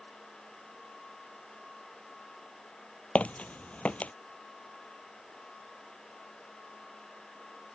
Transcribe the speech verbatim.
(no speech)